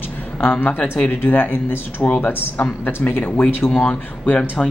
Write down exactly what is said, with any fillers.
Um, I'm not going to tell you to do that in this tutorial. That's um, that's making it way too long. What I'm telling